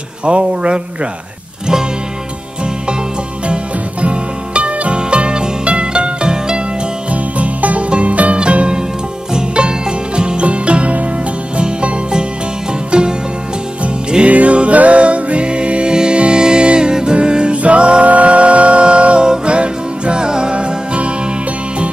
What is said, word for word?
all run dry. Till the rivers all run dry.